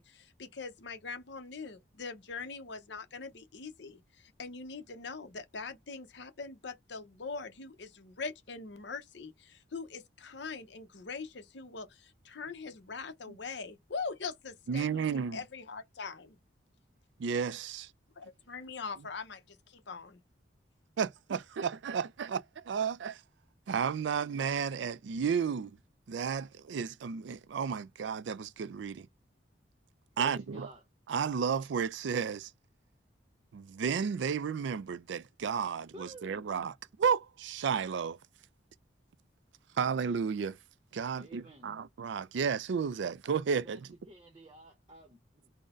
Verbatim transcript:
because my grandpa knew the journey was not going to be easy. And you need to know that bad things happen, but the Lord, who is rich in mercy, who is kind and gracious, who will turn his wrath away, woo, he'll sustain mm. me every hard time. Yes. Turn me off or I might just keep on. I'm not mad at you. That is, um, oh my God, that was good reading. I, I love where it says, then they remembered that God was their rock. Woo! Shiloh. Hallelujah. God Amen. Is our rock. Yes, who was that? Go ahead. Candy, I, I,